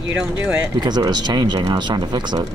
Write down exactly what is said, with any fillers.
You don't do it. Because it was changing and I was trying to fix it.